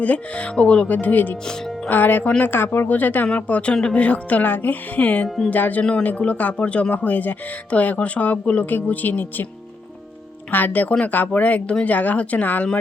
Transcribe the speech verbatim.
যে ওগুলোকে ধুয়ে দিই। আর এখন না কাপড় গোছাতে আমার প্রচণ্ড বিরক্ত লাগে, হ্যাঁ, যার জন্য অনেকগুলো কাপড় জমা হয়ে যায়। তো এখন সবগুলোকে গুছিয়ে নিচ্ছি। আর দেখো না কাপড়ে একদমই জায়গা হচ্ছে না, আলমারি